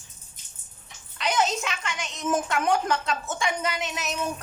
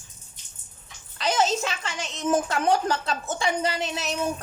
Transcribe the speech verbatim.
Ayo isa ka na imong kamot, makabutan gani na imong